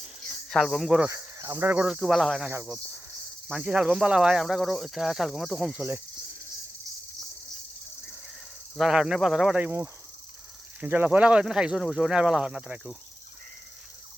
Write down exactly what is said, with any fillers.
শালগম গরর আমরা গরর কি বলা হয় না শালগম মানসি শালগম বলা হয় আমরা গরর শালগম একটু কম চলে যার কারণে বাজারে পাঠাইমু ইনশাল্লাহ পয়লা কয়েকদিন খাইছো নি বসে আর বলা হয় না তারা কেউ